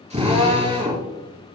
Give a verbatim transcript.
(no speech)